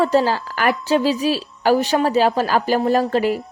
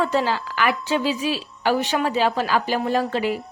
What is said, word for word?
होतं ना, आजच्या बिझी आयुष्यामध्ये आपण आपल्या मुलांकडे